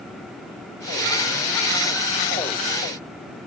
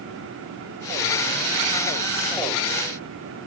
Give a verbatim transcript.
(no speech)